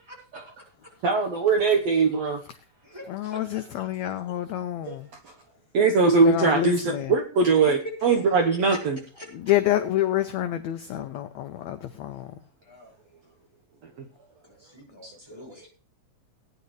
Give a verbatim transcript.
I don't know where that came from. I was just telling y'all, hold on. Yeah, so, so we're trying to do something. We're put away. I ain't trying to do nothing. Yeah, that we were trying to do something on, on my other phone.